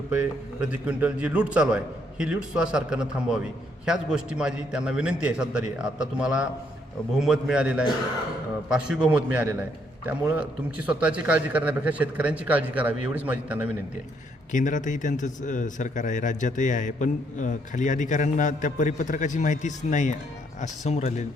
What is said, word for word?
रुपये प्रति क्विंटल जी लूट चालू आहे ही लूट सुद्धा सरकारनं थांबवावी. ह्याच गोष्टी माझी त्यांना विनंती आहे. सत्तारी आता तुम्हाला बहुमत मिळालेलं आहे, पाचवी बहुमत मिळालेलं आहे, त्यामुळं तुमची स्वतःची काळजी करण्यापेक्षा शेतकऱ्यांची काळजी करावी एवढीच माझी त्यांना विनंती आहे. केंद्रातही त्यांचंच सरकार आहे, राज्यातही आहे, पण खाली अधिकाऱ्यांना त्या परिपत्रकाची माहितीच नाही आहे असं समोर आलेलं.